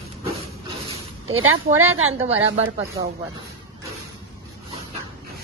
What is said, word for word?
ટેટા ફોર્યા હતા ને તો બરાબર પતવા ઉપર